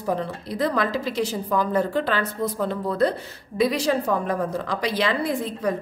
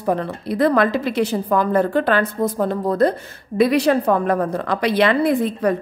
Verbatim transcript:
பண்ணணும். இது மல்டிப்ளிகேஷன் ஃபார்மில் இருக்குது. டிரான்ஸ்போஸ் பண்ணும்போது டிவிஷன் ஃபார்மில் வந்துடும். அப்போ n இஸ் ஈக்குவல்